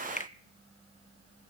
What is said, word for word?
(no speech)